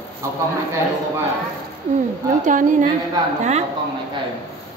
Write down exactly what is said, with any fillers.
เอากล้องใกล้ๆดูว่าอืมน้องจอนี่นะจ้ากล้องใกล้